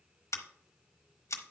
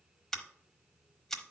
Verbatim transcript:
(no speech)